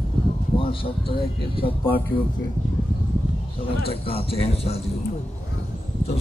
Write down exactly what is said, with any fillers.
वहाँ सब तरह के सब पार्टियों के समर्थक आते हैं शादियों में।